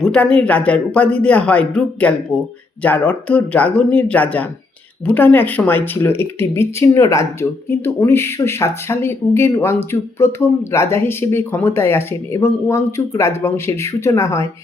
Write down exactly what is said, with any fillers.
ভুটানের রাজার উপাধি দেওয়া হয় ড্রুক গ্যালপো, যার অর্থ ড্রাগনের রাজা। ভুটান এক সময় ছিল একটি বিচ্ছিন্ন রাজ্য, কিন্তু উনিশশো সাত সালে উগেন ওয়াংচুক প্রথম রাজা হিসেবে ক্ষমতায় আসেন এবং ওয়াংচুক রাজবংশের সূচনা হয়।